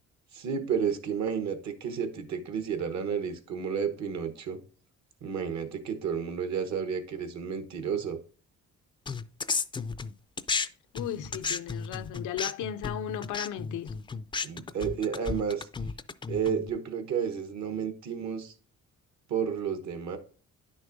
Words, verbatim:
Sí, pero es que imagínate que si a ti te creciera la nariz como la de Pinocho, imagínate que todo el mundo ya sabría que eres un mentiroso. Uy, sí, tienes razón. Ya la piensa uno para mentir. Eh, eh, además, eh, yo creo que a veces no mentimos por los demás,